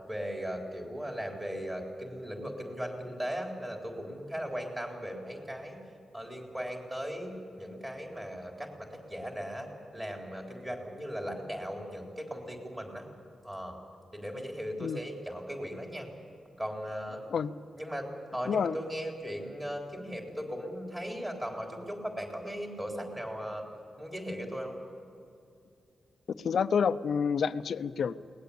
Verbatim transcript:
về, ờ, kiểu, ờ, làm về, ờ, kinh lĩnh vực kinh doanh, kinh tế á, nên là tôi cũng khá là quan tâm về mấy cái, ờ, liên quan tới những cái mà cách mà tác giả đã làm, ờ, kinh doanh cũng như là lãnh đạo những cái công ty của mình á. Ờ, thì để mà giới thiệu thì tôi sẽ Ừm. chọn cái quyển đó nha. Còn, ờ, Ôi, nhưng mà, ờ, nhưng nhưng mà mà tôi nghe chuyện, ờ, kiếm hiệp tôi cũng thấy, ơ, tò mò chút chút á, bạn có cái tựa sách nào, ờ, muốn giới thiệu cho tôi hông? Thực ra tôi đọc, ừm, dạng truyện, kiểu